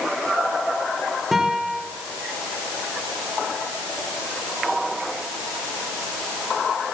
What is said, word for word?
(no speech)